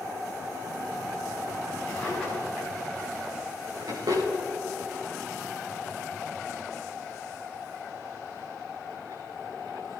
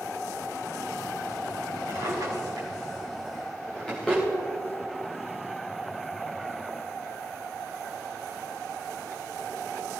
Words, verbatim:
(no speech)